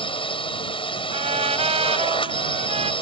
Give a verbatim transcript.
(no speech)